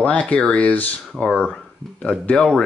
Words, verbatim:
Black areas are a Delrin